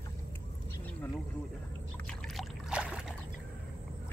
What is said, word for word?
mà lúc rụi